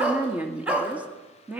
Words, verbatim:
Onion,